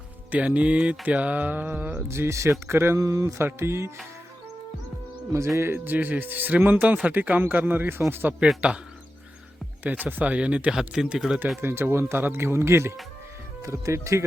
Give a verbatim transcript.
त्याने त्या जी शेतकऱ्यांसाठी म्हणजे जे श्रीमंतांसाठी काम करणारी संस्था पेटा, त्याच्या सहाय्याने ते हत्तीन तिकडं त्या त्यांच्या वनतारात घेऊन गेले. तर ते ठीक